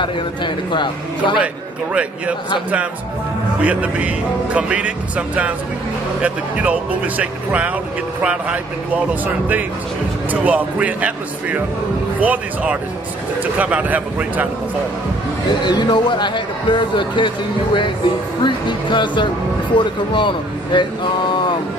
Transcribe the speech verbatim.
How to entertain the crowd. Correct, correct. Yep. Sometimes we have to be comedic. Sometimes we have to, you know, move and shake the crowd and get the crowd hype and do all those certain things to uh, create atmosphere for these artists to, to come out and have a great time to perform. And, and you know what? I had the pleasure of catching you at the Freak Beat concert before the Corona at um,